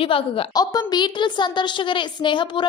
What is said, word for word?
ഒഴിവാക്കുക. ഒപ്പം വീട്ടിൽ സന്ദർശകരെ സ്നേഹപൂർവ്വം